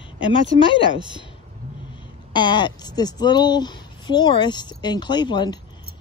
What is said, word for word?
and my tomatoes at this little florist in Cleveland